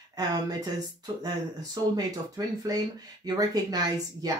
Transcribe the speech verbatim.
Um, it is a soulmate of twin flame. You recognize, yeah,